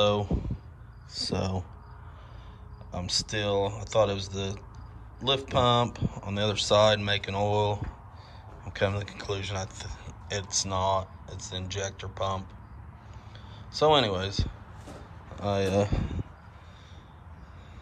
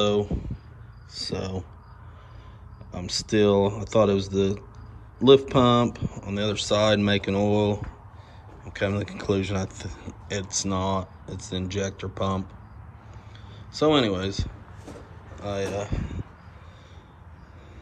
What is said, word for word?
So I'm still, I thought it was the lift pump on the other side making oil. I'm coming to the conclusion I th it's not, it's the injector pump. So anyways, I uh,